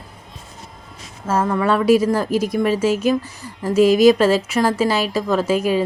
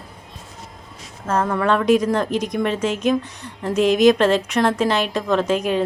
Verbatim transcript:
നമ്മളവിടെ ഇരുന്ന് ഇരിക്കുമ്പോഴത്തേക്കും ദേവിയെ പ്രദക്ഷിണത്തിനായിട്ട് പുറത്തേക്ക് എഴുന്നേൽപ്പിക്കും.